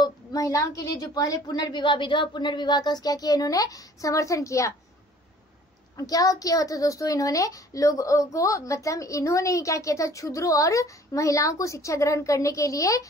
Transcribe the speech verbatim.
महिलाओं के लिए जो पहले पुनर्विवाह, विधवा पुनर्विवाह का क्या किया इन्होंने, समर्थन किया। क्या किया था दोस्तों, इन्होंने लोगों को, मतलब इन्होंने ही क्या किया था, क्षुद्रों और महिलाओं को शिक्षा ग्रहण करने के लिए